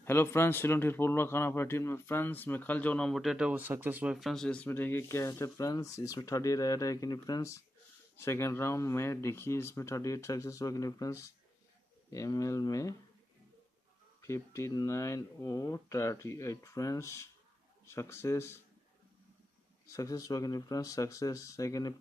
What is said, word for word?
Hello friends, Ceylon ठिरपोला खाना अपना team में फ्रेंड्स में कल जो नंबर डेट है वो सक्सेस हुआ फ्रेंड्स। इसमें देखिए क्या है फ्रेंड्स, इसमें थर्टी एट आया था कि नहीं फ्रेंड्स सेकेंड राउंड में। देखिए इसमें थर्टी एट सक्सेस हुआ कि नहीं फ्रेंड्स। एम एल में फिफ्टी नाइन ओ thirty eight friends success success हुआ कि नहीं फ्रेंड्स। Success second